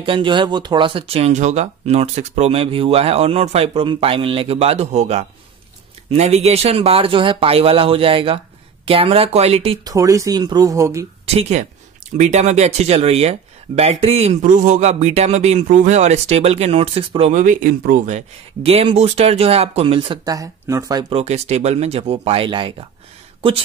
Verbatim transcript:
Icon जो है वो थोड़ा सा चेंज होगा, नोट सिक्स प्रो में भी हुआ है और नोट फाइव प्रो में पाई मिलने के बाद होगा। नेविगेशन बार जो है पाई वाला हो जाएगा। कैमरा क्वालिटी थोड़ी सी इंप्रूव होगी, ठीक है, बीटा में भी अच्छी चल रही है। बैटरी इंप्रूव होगा, बीटा में भी इंप्रूव है और स्टेबल के नोट सिक्स प्रो में भी इंप्रूव है। गेम बूस्टर जो है आपको मिल सकता है नोट फाइव प्रो के स्टेबल में जब वो पाई लाएगा। कुछ